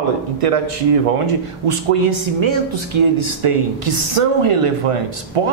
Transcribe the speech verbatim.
interativa, onde os conhecimentos que eles têm, que são relevantes, podem